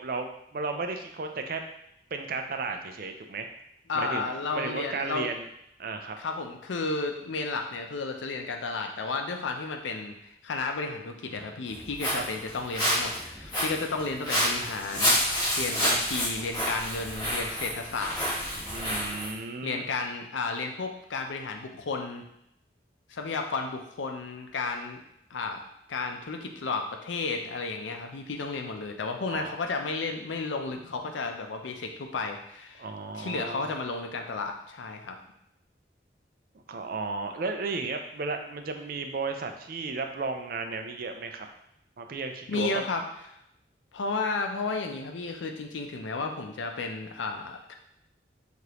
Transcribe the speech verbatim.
เราเราไม่ได้คิดค้นแต่แค่เป็นการตลาดเฉยๆถูกไหมหมายถึงหมายถึงว่าการเรียนอ่าครับครับผมคือเมนหลักเนี่ยคือเราจะเรียนการตลาดแต่ว่าด้วยความที่มันเป็นคณะบริหารธุรกิจนะครับพี่พี่ก็จะเป็นจะต้องเรียนทั้งหมดพี่ก็จะต้องเรียนตั้งแต่บริหารเรียนบัญชีเรียนการเงินเรียนเศรษฐศาสตร์เรียนการอ่าเรียนพวกการบริหารบุคคลทรัพยากรบุคคลการอ่าการธุรกิจระหว่างประเทศอะไรอย่างเงี้ยครับพี่พี่ต้องเรียนหมดเลยแต่ว่าพวกนั้นเขาก็จะไม่เล่นไม่ลงลึกเขาก็จะแบบว่าเบสิกทั่วไปที่เหลือเขาก็จะมาลงในการตลาดใช่ครับอ๋อแล้วแล้วอย่างเงี้ยเวลามันจะมีบริษัทที่รับรองงานแนวนี้เยอะไหมครับพอพี่ยังคิดมีเยอะครับเพราะว่าเพราะว่าอย่างนี้ครับพี่คือจริงๆถึงแม้ว่าผมจะเป็นอ่า